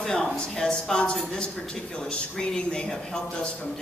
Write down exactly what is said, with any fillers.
Films has sponsored this particular screening. They have helped us from